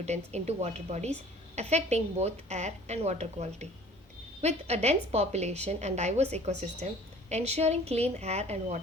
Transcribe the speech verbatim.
pollutants into water bodies, affecting both air and water quality. With a dense population and diverse ecosystem, ensuring clean air and water